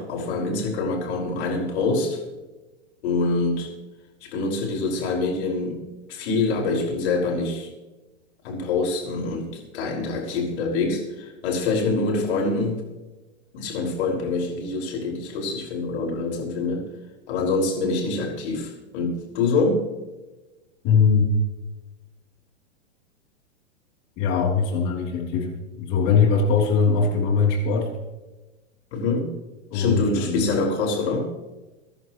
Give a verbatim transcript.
auf meinem Instagram-Account nur einen Post und ich benutze die sozialen Medien viel, aber ich bin selber nicht am Posten und da interaktiv unterwegs. Also vielleicht nur mit Freunden, dass ich meinen Freunden irgendwelche Videos schicke, die ich lustig finde oder unterhaltsam finde. Aber ansonsten bin ich nicht aktiv. Und du so? Hm. Ja, auch nicht sonderlich aktiv. So, wenn ich was poste, dann oft über meinen Sport. Mhm. Stimmt, du, du spielst ja noch Cross, oder?